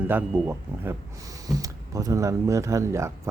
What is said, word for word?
ด้านบวกนะครับเพราะฉะนั้นเมื่อท่านอยาก